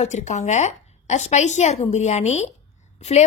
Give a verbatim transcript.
வச்சுருக்காங்க. ஸ்பைசியாக இருக்கும் பிரியாணி. ஃப்ளேவர்